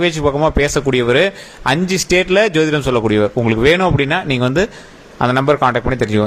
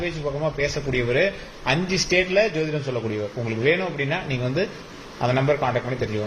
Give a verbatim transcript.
பேச்சு பக்கமா பேசக்கூடியவர், அஞ்சு ஸ்டேட்ல ஜோதிடம் சொல்லக்கூடியவர். உங்களுக்கு வேணும் அப்படின்னா நீங்க வந்து அந்த நம்பர் கான்டாக்ட் பண்ணி தெரிஞ்சுக்கோங்க.